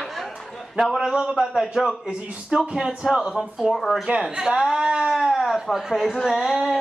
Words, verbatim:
Now, what I love about that joke is you still can't tell if I'm for or against. Ah, fuck faces.